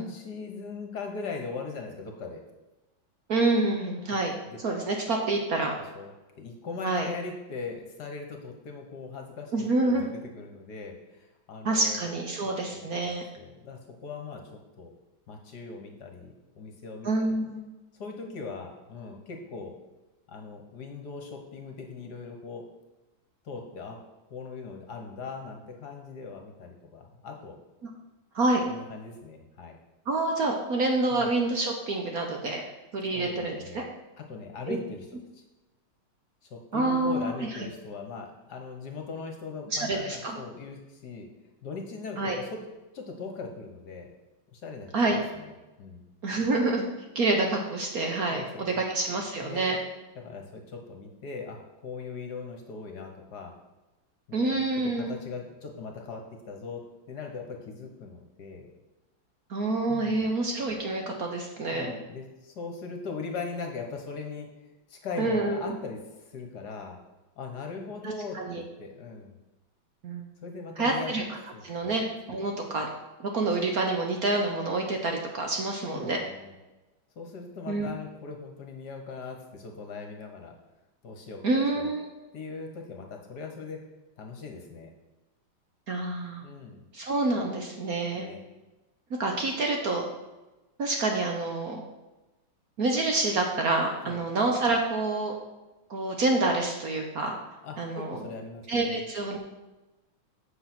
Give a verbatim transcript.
んシーズンかぐらいで終わるじゃないですか、どっかで。うんうんうん、はい。で、そうですね、使っていったら。でしょ。で、いっこまえのはい。流行りって伝えれるととってもこう恥ずかしいっていうのが出てくるので、あ確かの、にそうですそうそうね。そう。だからそこはまあちょっと街を見たり、お店を見うたり、ん。そういう時は、うん、結構、あの、ウィンドウショッピング的にいろいろこう、通って、あ、こういうのあるんだ、なんて感じでは見たりとか、あと、あ、はい。そんな感じですね。はい。ああ、じゃあ、トレンドはウうん。ィンドショッピングなどで取り入れそうでてるんですね。すね。あとね、歩いてる人たち。ショッあピングモールあ、歩いてるはいはい。人は、まあ、あの、地元の人のおしゃれですか？方、そう言うし、土日になるとやっぱりそはい。ちょっと遠くから来るので、おしゃれな人はい。いますね。うん。綺麗な格好して、はい、そうそうお出かけしますよそう。ね。で、だからそれちょっと見て、あ、こういう色の人多いなとか、ううん、ちょっとーん。形がちょっとまた変わってきたぞってなるとやっぱり気づくので、うああ、へえ、ん。面白い決め方ですね。そう。で、そうすると売り場になんかやっぱそれに近いうんものがあっうん。たりするから、あ、なるほどと確かに。思って、うん。うん。それでまた流行ってる出会いそう形のね、そうそうそう。ものとか、どこの売り場にも似たようなもの置いてたりとかしますもんね。そうそう。そうするとまた、うん。これ本当に似合うかなっつってちょっと悩みながら、どうしよううどうしようーん。っていう時はまたそれはそれで楽しいですね。ああ、うん。そうなんですね。ね。なんか聞いてると、確かにあの、無印だったら、あの、そう。なおさらこうこうジェンダーレスというか、あ、あの、結構それあります性ね。別を